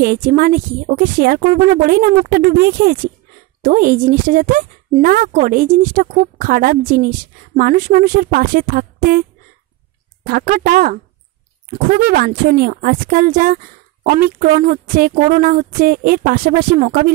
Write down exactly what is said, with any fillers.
খেয়েছি মানে কি, ওকে শেয়ার করবো না বলেই না মুখটা ডুবিয়ে খেয়েছি। তো এই জিনিসটা যাতে না করে, এই জিনিসটা খুব খারাপ জিনিস। মানুষ মানুষের পাশে থাকতে থাকাটা খুবই বাঞ্ছনীয়। আজকাল যা অমিক্রণ হচ্ছে, করোনা হচ্ছে, এর পাশাপাশি মোকাবিলা